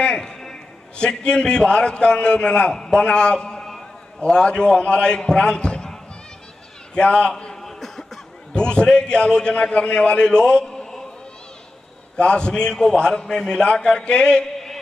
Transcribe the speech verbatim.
सिक्किम भी भारत का अंग मिला बना और आज वो हमारा एक प्रांत है। क्या दूसरे की आलोचना करने वाले लोग कश्मीर को भारत में मिला करके